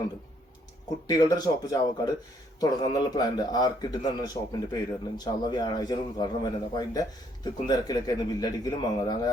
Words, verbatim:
ഉണ്ട്. കുട്ടികളുടെ ഒരു ഷോപ്പ് ചാവക്കാട് തുടങ്ങാൻ എന്നുള്ള പ്ലാൻ. ആർക്കിഡ് എന്നാണ് ഷോപ്പിന്റെ പേര്. ഇൻഷാ അല്ലാഹ് വ്യാഴാഴ്ച ഉദ്ഘാടനം വരുന്നത്. അപ്പൊ അതിന്റെ തിക്കും തിരക്കിലൊക്കെ ബില്ലടിക്കലും വാങ്ങുന്നത്.